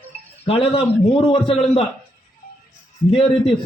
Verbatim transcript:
ಕಳೆದ ಮೂರು ವರ್ಷಗಳಿಂದ ಇದೇ ರೀತಿ